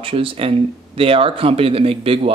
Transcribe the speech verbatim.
watches, and they are a company that make big watches.